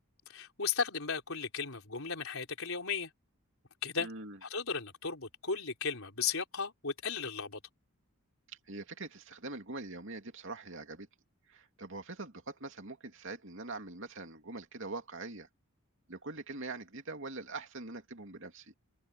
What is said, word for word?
واستخدم بقى كل كلمة في جملة من حياتك اليومية. وبكده إمم. هتقدر إنك تربط كل كلمة بسياقها وتقلل اللخبطة. هي فكرة استخدام الجمل اليومية دي بصراحة هي عجبتني. طب هو في تطبيقات مثلًا ممكن تساعدني إن أنا أعمل مثلًا جُمل كده واقعية لكل كلمة يعني جديدة والّا الأحسن إن أنا أكتبهم بنفسي؟